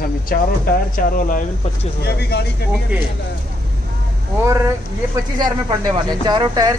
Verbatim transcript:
हमें चारों टायर चारों अलाइवल पच्चीस हजार। ओके, और ये पच्चीस हजार में पड़ने वाले हैं चारों टायर